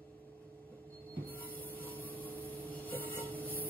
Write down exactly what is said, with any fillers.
(no speech)